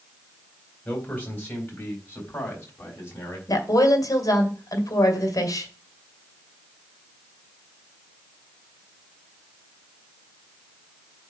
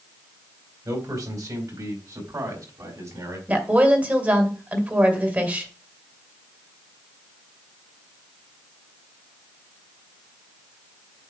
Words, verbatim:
No person seemed to be surprised by his narrative. Let boil until done and pour over the fish.